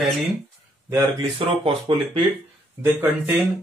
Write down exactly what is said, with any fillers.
tannin. They are glycerophospholipid. They contain